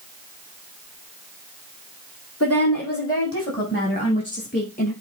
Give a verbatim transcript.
But then it was a very difficult matter on which to speak in